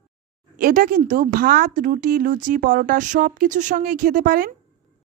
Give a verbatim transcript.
এটা কিন্তু ভাত, রুটি, লুচি, পরোটা সব কিছুর সঙ্গেই খেতে পারেন।